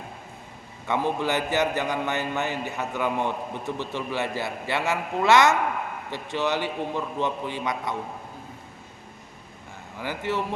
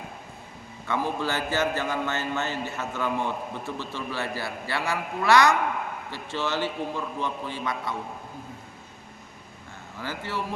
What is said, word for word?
Kamu belajar jangan main-main di Hadramaut, betul-betul belajar. Jangan pulang kecuali umur dua puluh lima tahun. Nah, nanti umur